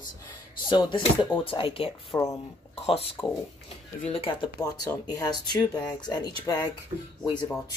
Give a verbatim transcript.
So this is the oats I get from Costco. If you look at the bottom, it has two bags, and each bag weighs about